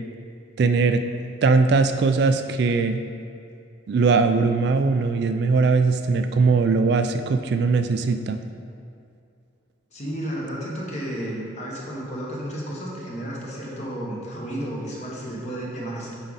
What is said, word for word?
tener tantas cosas que lo abruma a uno y es mejor a veces tener como lo básico que uno necesita. Sí, la verdad siento que a veces cuando colocas muchas cosas te genera hasta cierto ruido visual, si se le puede llamar así.